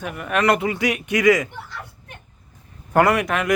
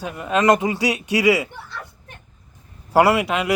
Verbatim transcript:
এ নতুলতি কি রে ফনমি টাইম